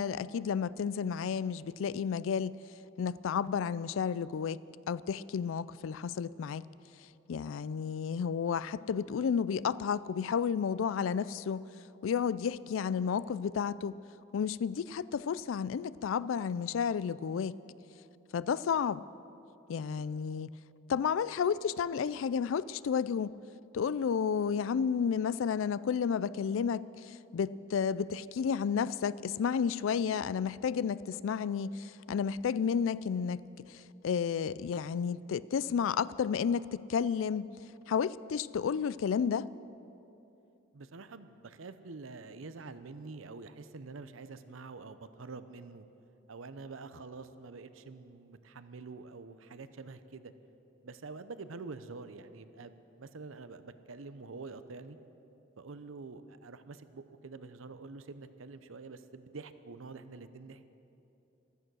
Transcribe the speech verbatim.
أكيد لما بتنزل معاه مش بتلاقي مجال إنك تعبر عن المشاعر اللي جواك أو تحكي المواقف اللي حصلت معاك. يعني هو حتى بتقول إنه بيقطعك وبيحول الموضوع على نفسه ويقعد يحكي عن المواقف بتاعته ومش مديك حتى فرصة عن إنك تعبر عن المشاعر اللي جواك، فده صعب. يعني طب ما عمال حاولتش تعمل أي حاجة، ما حاولتش تواجهه تقول له يا عم مثلا أنا كل ما بكلمك بت بتحكي لي عن نفسك، اسمعني شوية، أنا محتاج إنك تسمعني، أنا محتاج منك إنك آه، يعني ت- تسمع أكتر من إنك تتكلم. حاولتش تقول له الكلام ده؟ بصراحة باخاف لا يزعل منّي أو يحس إن أنا مش عايز أسمعه أو باتهرّب منّه، أو أنا بقى خلاص ما بقيتش متحمّله أو حاجات شبه كده. بس أوقات باجيبها له بهزار، يعني يبقى مثلًا أنا ب باتكلّم وهو يقاطعني، فأقول له أروح ماسك بُقّه كده بهزار، أقول له سيبني أتكلّم شوية بس بضحك ونقعد إحنا الاتنين نحكي.